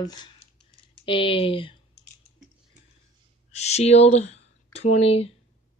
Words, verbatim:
a Shield twenty